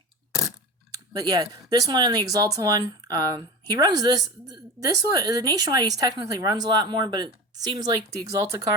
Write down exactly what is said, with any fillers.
But yeah, this one and the Exalta one, um, he runs this, this one, the Nationwide, he's technically runs a lot more, but it seems like the Exalta card